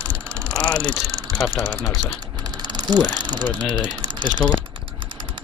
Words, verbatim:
Ah, lidt kraft af retten altså. Uha, nu rører det nedad. Jeg slukker.